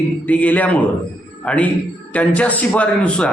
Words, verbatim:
ते गेल्यामुळं आणि त्यांच्या शिफारशीनुसार